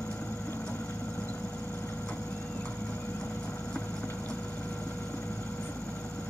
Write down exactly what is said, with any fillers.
(no speech)